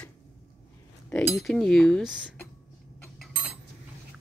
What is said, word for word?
that you can use.